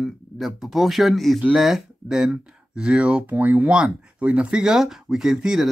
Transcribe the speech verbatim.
the proportion is less than zero point one. So in the figure, we can see that